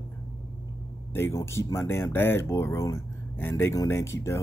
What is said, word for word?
they gonna keep my damn dashboard rolling, and they gonna then keep that